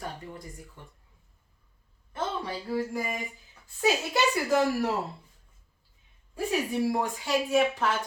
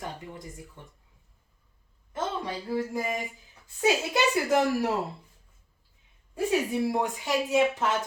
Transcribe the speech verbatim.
Sabi, what is it called? Oh my goodness. See, in case you don't know, this is the most headier part